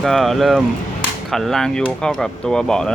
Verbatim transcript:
ก็เริ่มขันรางยูเข้ากับตัวเบาะแล้ว